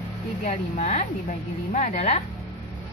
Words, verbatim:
tiga puluh lima dibagi lima adalah